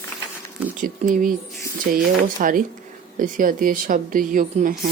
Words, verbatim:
जितनी भी चाहिए वो सारी इसी आती है, शब्द युग में है।